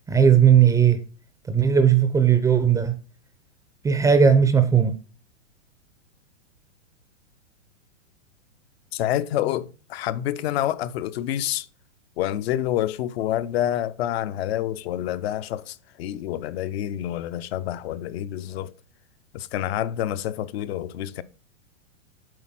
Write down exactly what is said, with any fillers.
عايز مني ايه؟ طب مين اللي بشوفه كل يوم ده؟ في حاجة مش مفهومة. ساعتها قو- حبيت ان انا اوقف الاتوبيس وانزل له واشوفه هل ده فعلا هلاوس ولا ده شخص حقيقي ولا ده جن ولا ده شبح ولا ايه بالظبط. بس كان عدى مسافة طويلة والاتوبيس كان